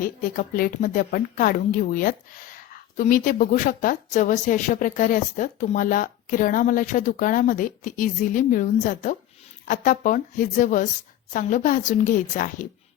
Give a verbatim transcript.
ते एका प्लेटमध्ये आपण काढून घेऊयात. तुम्ही ते बघू शकता, जवस हे अशा प्रकारे असतं. तुम्हाला किराणा मालाच्या दुकानामध्ये ते इझिली मिळून जातं. आता आपण हे जवस चांगलं भाजून घ्यायचं आहे.